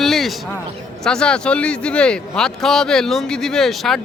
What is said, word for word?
চল্লিশ চাচা চল্লিশ দিবে, ভাত খাওয়াবে, লুঙ্গি দিবে, শার্ট